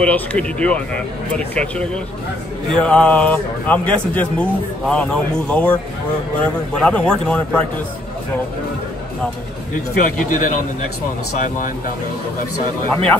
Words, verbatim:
What else could you do on that? Let it catch it, I guess? Yeah, uh, I'm guessing just move. I don't know, move lower or whatever. But I've been working on it in practice. So, um, did you feel like you did that on the next one on the sideline, down the, the left sideline? I mean, I